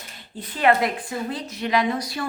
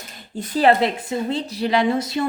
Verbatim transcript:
Ici, avec ce huit, j'ai la notion